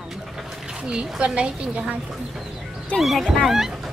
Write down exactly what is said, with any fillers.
Gì? Con đấy chỉnh cho hai. Chỉnh thay cái này.